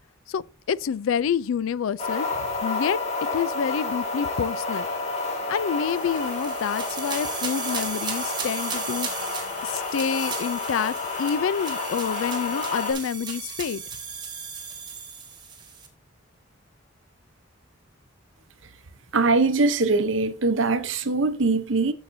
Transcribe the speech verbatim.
So it's very universal, yet it is very deeply personal. And maybe, you know, that's why food memories tend to stay intact even uh, when, you know, other memories fade. I just relate to that so deeply